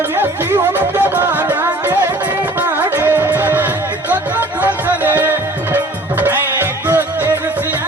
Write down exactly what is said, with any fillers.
(no speech)